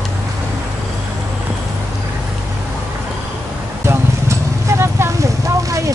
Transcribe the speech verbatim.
trăm trăm để rau hay